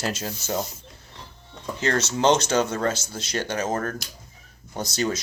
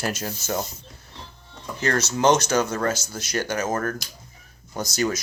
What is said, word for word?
tension. So here's most of the rest of the shit that I ordered. Let's see what